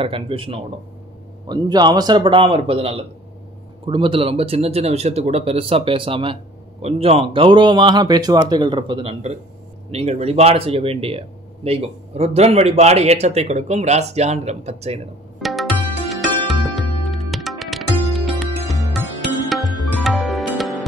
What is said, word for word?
Confusion ஓடும். கொஞ்சம் அவசரப்படாமல் இருப்பது நல்லது. குடும்பத்தில் ரொம்ப சின்ன சின்ன விஷயத்து கூட பெருசாக பேசாமல் கொஞ்சம் கௌரவமாக பேச்சுவார்த்தைகள் இருப்பது நன்று. நீங்கள் வழிபாடு செய்ய வேண்டிய தெய்வம் ருத்ரன் வழிபாடு ஏற்றத்தை கொடுக்கும். ராசியா நிறம் பச்சை நிறம்.